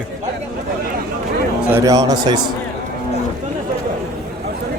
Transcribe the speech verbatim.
சரியான சைஸ்.